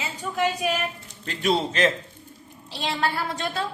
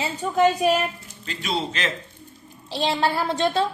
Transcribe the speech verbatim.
એમ શું કહે છે બીજું કે અહીંયા મારા સામે જોતો